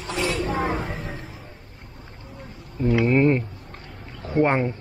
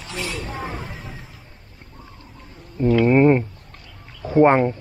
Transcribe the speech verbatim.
อืมควง